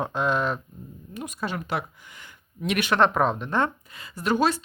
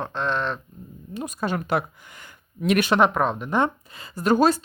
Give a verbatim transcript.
э, ну, скажем так, не лишена правды, да? С другой стороны,